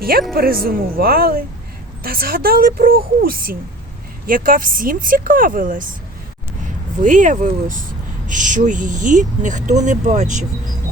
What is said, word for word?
як перезимували, та згадали про гусінь, яка всім цікавилась. Виявилось, що її ніхто не бачив.